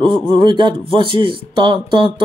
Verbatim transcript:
regarde, voici tant, tant, tant.